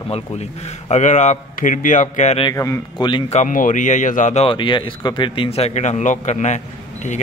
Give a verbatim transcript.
Normal cooling. अगर आप फिर भी आप कह रहे हैं कि हम कूलिंग कम हो रही है या ज़्यादा हो रही है, इसको फिर तीन सेकंड अनलॉक करना है, ठीक है।